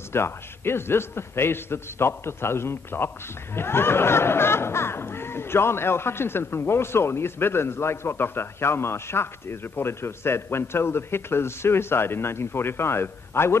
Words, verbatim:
Moustache. Is this the face that stopped a thousand clocks? John L. Hutchinson from Walsall in the East Midlands likes what Doctor Hjalmar Schacht is reported to have said when told of Hitler's suicide in nineteen forty-five. I would